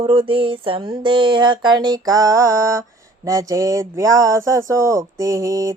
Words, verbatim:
हृदि संदेहकणिका न चेद्व्याससोक्तिः